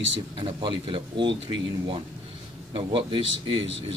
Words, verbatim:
and a polyfiller, all three in one. Now what this is is